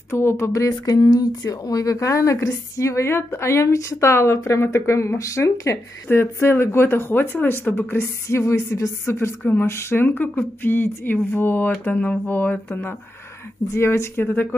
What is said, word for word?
Стоп, обрезка нити. Ой, какая она красивая. Я, а я мечтала прямо о такой машинке. Я целый год охотилась, чтобы красивую себе суперскую машинку купить. И вот она, вот она. Девочки, это такое...